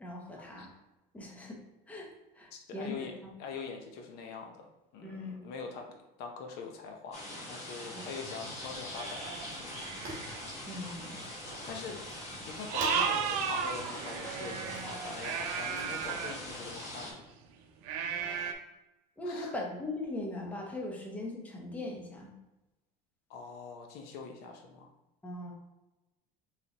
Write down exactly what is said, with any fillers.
然后和他对，爱优演爱优演技就是那样的，嗯，没有他当歌手有才华，但是他又想往这个发展。嗯，但是你看广电也是好的，好的设计啊，反正广电是怎么看？因为他本身是演员吧，他有时间去沉淀一下。哦，进修一下是吗？嗯。